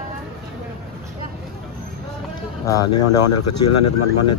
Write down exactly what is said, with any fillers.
Nah, ini ondel-ondel kecilan ya teman-teman.